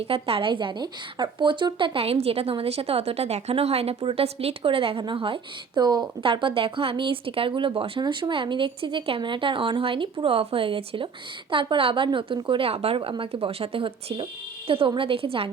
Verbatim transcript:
তারাই জানে। আর প্রচুরটা টাইম যেটা তোমাদের সাথে অতটা দেখানো হয় না, পুরোটা স্প্লিট করে দেখানো হয়। তো তারপর দেখো আমি এই স্টিকারগুলো বসানোর সময় আমি দেখছি যে ক্যামেরাটা অন হয়নি, পুরো অফ হয়ে গেছিলো। তারপর আবার নতুন করে আবার আমাকে বসাতে হচ্ছিলো। তো তোমরা দেখে জানি